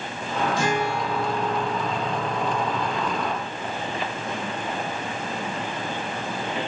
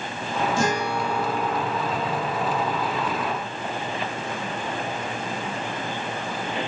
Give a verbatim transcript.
(no speech)